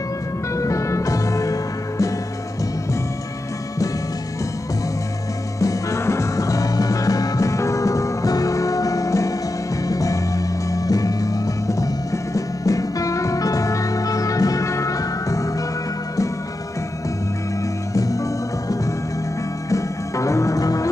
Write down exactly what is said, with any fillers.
(no speech)